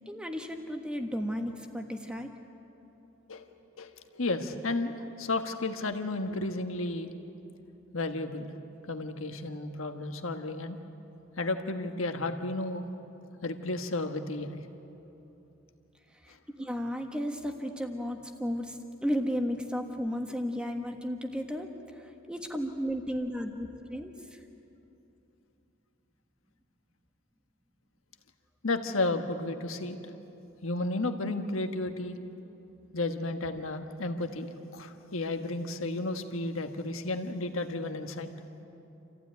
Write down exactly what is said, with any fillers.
in addition to their domain expertise, right? Yes, and soft skills are you know increasingly valuable. Communication, problem solving, and adaptability are hard to you know replace uh, with A I. Yeah, I guess the future workforce will be a mix of humans and A I working together, each complementing the other's strengths. That's a good way to see it. Human, you know, bring creativity, judgment, and uh, empathy. A I brings, uh, you know, speed, accuracy, and data-driven insight.